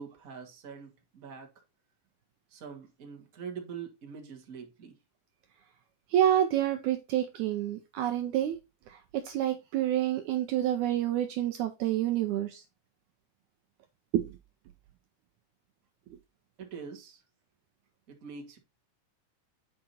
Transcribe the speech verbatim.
has sent back some incredible images lately. Yeah, they are breathtaking, aren't they? It's like peering into the very origins of the universe. It is. It makes you